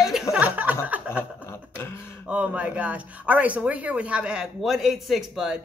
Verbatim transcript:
Oh my gosh. All right, so we're here with Habit Hack one eighty-six, bud.